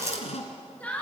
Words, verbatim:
(no speech)